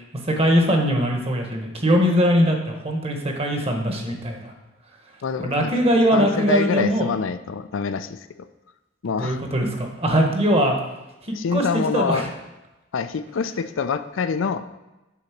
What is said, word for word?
世界遺産にもなりそうやし、ね、清水寺にだって本当に世界遺産だしみたいな。まあ、落外は落外でもさん世代ぐらい住まないとダメらしいですけど。まあ、どういうことですか。あ、要は引っ越してきたばっかり。はい、引っ越してきたばっかりの